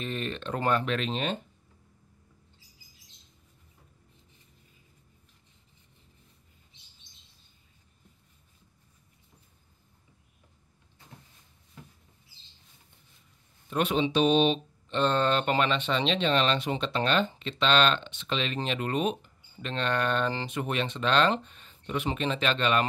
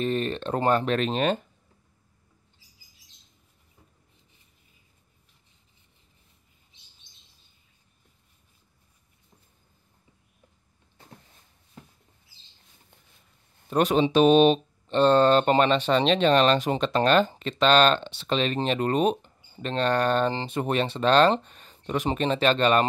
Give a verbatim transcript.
rumah bearingnya. Terus untuk e, pemanasannya jangan langsung ke tengah, kita sekelilingnya dulu dengan suhu yang sedang. Terus mungkin nanti agak lama